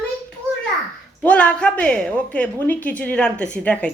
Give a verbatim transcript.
পোলাও খাবে? ওকে বুনি খিচুড়ি রাঁধতেছি, দেখাই।